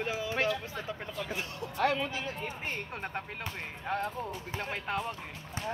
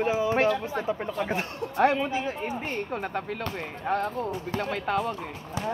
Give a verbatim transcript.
May tapos natapilok agad. Ay, hindi, ikaw natapilok eh. Ako biglang may tawag eh.